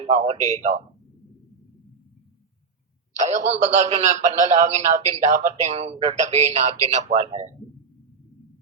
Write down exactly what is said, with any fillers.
ako dito. Kaya kung baga na panalangin natin, dapat yung sabihin natin na buwan eh.